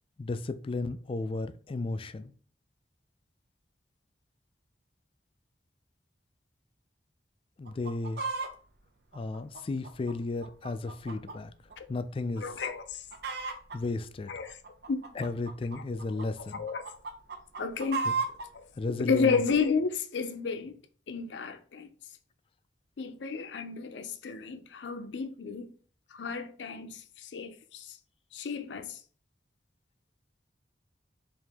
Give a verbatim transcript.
discipline over emotion. They uh, see failure as a feedback. Nothing is wasted, everything is a lesson. Okay. Resilience, Resilience is built in dark times. People underestimate how deeply hard times shapes, shape us.